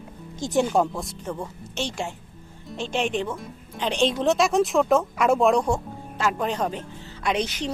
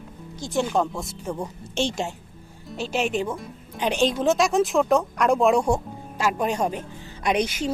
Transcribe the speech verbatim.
Kitchen compost দেবো, এইটাই এইটাই দেবো। আর এইগুলো তো এখন ছোট, আরও বড় হোক তারপরে হবে। আর এই